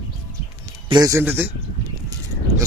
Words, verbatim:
Place ఏంటిది?